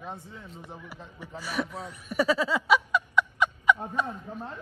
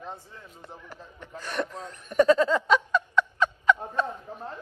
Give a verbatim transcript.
Cancelando, nous avons